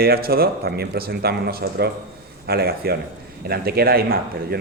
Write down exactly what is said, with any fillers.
ocho dos también presentamos nosotros alegaciones. En Antequera hay más, pero yo